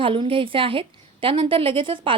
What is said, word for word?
घालून घ्यायचे आहेत. त्यानंतर लगेचच